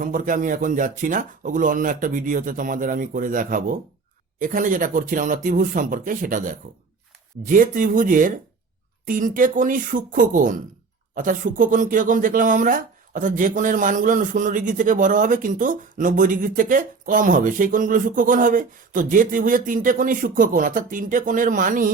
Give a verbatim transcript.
সম্পর্কে আমি এখন যাচ্ছি না, ওগুলো অন্য একটা ভিডিওতে তোমাদের আমি করে দেখাবো। এখানে যেটা করছিলাম আমরা ত্রিভুজ সম্পর্কে, সেটা দেখো। যে ত্রিভুজের তিনটে কোণই সূক্ষ্ম কোণ, অর্থাৎ সূক্ষ্ম কোণ কিরকম দেখলাম আমরা, অর্থাৎ যে কোণের মানগুলো শূন্য ডিগ্রি থেকে বড় হবে কিন্তু নব্বই ডিগ্রি থেকে কম হবে, সেই কোণগুলো সূক্ষ্ম কোণ হবে। তো যে ত্রিভুজের তিনটে কোণই সূক্ষ্ম কোণ, অর্থাৎ তিনটে কোণের মানই